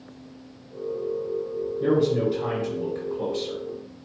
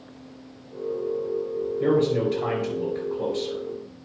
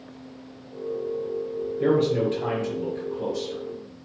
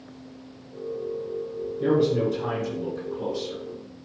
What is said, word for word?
There was no time to look closer.